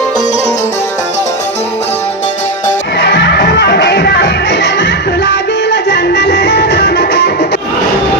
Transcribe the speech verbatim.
(no speech)